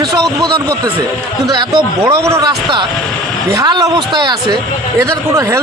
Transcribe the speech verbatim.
সব উদ্বোধন করতেছে, কিন্তু এত বড় বড় রাস্তা বেহাল অবস্থায় আছে, এদের কোনো হেল্প